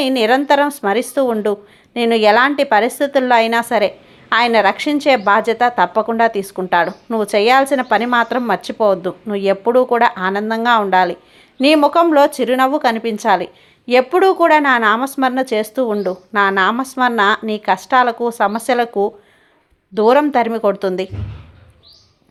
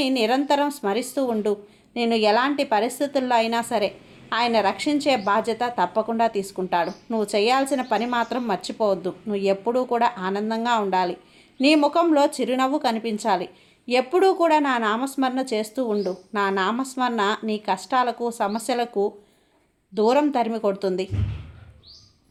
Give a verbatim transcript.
నిరంతరం స్మరిస్తూ ఉండు. నేను ఎలాంటి పరిస్థితుల్లో అయినా సరే ఆయన రక్షించే బాధ్యత తప్పకుండా తీసుకుంటాడు. నువ్వు చేయాల్సిన పని మాత్రం మర్చిపోవద్దు. నువ్వు ఎప్పుడూ కూడా ఆనందంగా ఉండాలి. నీ ముఖంలో చిరునవ్వు కనిపించాలి. ఎప్పుడూ కూడా నా నామస్మరణ చేస్తూ ఉండు. నా నామస్మరణ నీ కష్టాలకు సమస్యలకు దూరం తరిమి కొడుతుంది.